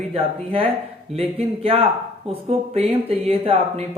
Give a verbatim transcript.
जाती है, लेकिन क्या उसको प्रेम चाहिए था अपनी